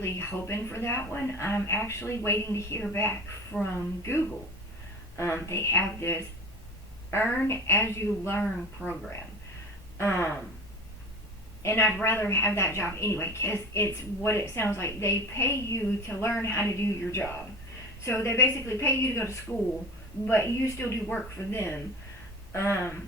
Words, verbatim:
hoping for that one. I'm actually waiting to hear back from Google. Um, they have this Earn As You Learn program. Um, and I'd rather have that job anyway, because it's what it sounds like. They pay you to learn how to do your job. So they basically pay you to go to school, but you still do work for them. Um,